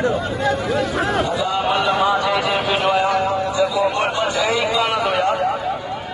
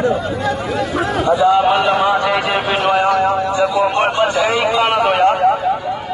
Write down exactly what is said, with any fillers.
अदा बल माथे जे पिनवाया जको पर बस एक काना तो यार